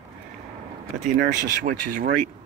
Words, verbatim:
But the inertia switch is right